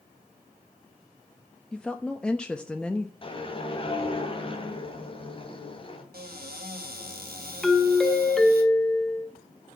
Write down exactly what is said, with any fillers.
You felt no interest in any...